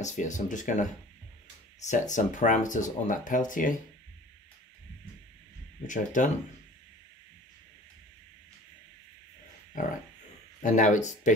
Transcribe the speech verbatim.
sphere. So I'm just going to set some parameters on that Peltier, which I've done. All right, and now it's basically